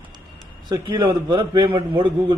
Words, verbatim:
so கீழே வந்து போகிற பேமெண்ட் மோடு கூகுள்